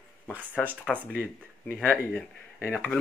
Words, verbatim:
ما خصهاش تقاس باليد نهائيا. يعني قبل